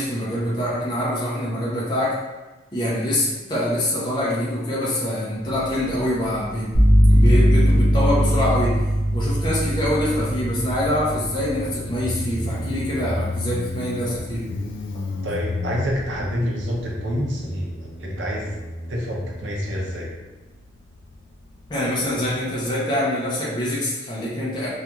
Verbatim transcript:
المجال بتاعك، انا عارف صراحه ان المجال بتاعك يعني لسه لسه طالع جديد وكده، بس يعني طلع ترند قوي بقى، بي- بي- بي- بيتطور بسرعه قوي، وشفت ناس كتير قوي داخله فيه، بس انا عايز اعرف ازاي الناس تتميز فيه، فاحكي لي كده ازاي تتميز نفسك فيه. طيب عايزك تحدد لي بالظبط البوينتس اللي انت عايز تفهم تتميز فيها ازاي. يعني مثلا زي ان انت ازاي تعمل لنفسك بيزكس تخليك انت